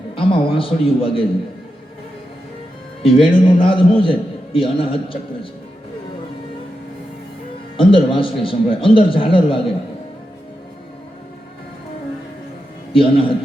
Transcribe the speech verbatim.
આમાં વાંસળીઓ વાગે છે. એ વેણુનો નાદ શું છે? એ અનાહત ચક્ર છે. અંદર વાંસળી સંભળાય, અંદર ઝાલર વાગે, એ અનાહત